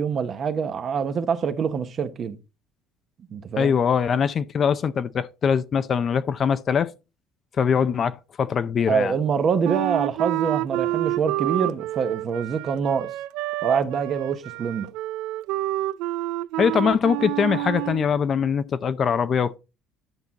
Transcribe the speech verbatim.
يوم ولا حاجه، ع- مسافه عشرة كيلو خمستاشر كيلو. انت فاهم؟ ايوه اه، يعني عشان كده اصلا انت بتحط له زيت مثلا وليكن خمس تلاف، فبيقعد معاك فتره كبيره اه يعني. المره دي بقى على حظي واحنا رايحين مشوار كبير، ف- فالزيت كان ناقص، فراحت بقى جايبه وش سلندر. ايوه، طب ما انت ممكن تعمل حاجه تانية بقى بدل من ان انت تأجر عربيه